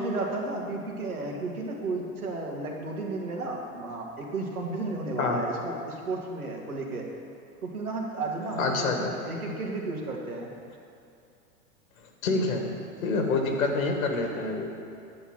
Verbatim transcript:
हो जाता है ना क्योंकि क्योंकि ना कुछ लाइक दो तीन दिन में ना एक कोई कंपटीशन होने वाला है इसको स्पोर्ट्स में को लेके, तो क्यों ना आज ना अच्छा एक एक किट भी यूज करते हैं। ठीक है ठीक है, कोई दिक्कत नहीं है, कर लेते हैं।